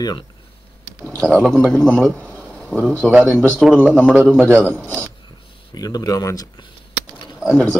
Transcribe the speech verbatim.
കരാറിലൊക്കെ ഉണ്ടെങ്കിൽ നമ്മൾ ഒരു സ്വകാര്യ ഇൻവെസ്റ്ററോടുള്ള നമ്മുടെ ഒരു മര്യാദ വീണ്ടും രോമാഞ്ചം അതിൻ്റെ